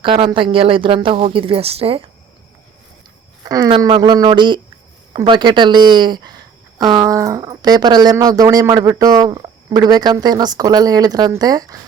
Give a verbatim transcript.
ಅಕ್ಕ ಅಂತ ಹಂಗೆಲ್ಲ ಇದ್ರಂತ ಹೋಗಿದ್ವಿ ಅಷ್ಟೇ. ನನ್ನ ಮಗಳು ನೋಡಿ ಬಕೆಟಲ್ಲಿ ಪೇಪರಲ್ಲೇನೋ ದೋಣಿ ಮಾಡಿಬಿಟ್ಟು ಬಿಡಬೇಕಂತ ಏನೋ ಸ್ಕೂಲಲ್ಲಿ ಹೇಳಿದ್ರಂತೆ.